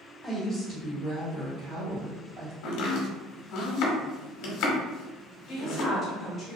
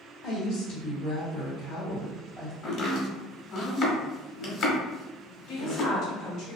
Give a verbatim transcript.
I used to be rather a coward, I think.